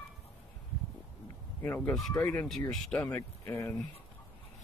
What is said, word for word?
you know, go straight into your stomach and